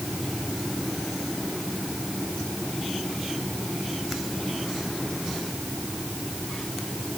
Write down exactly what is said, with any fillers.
(no speech)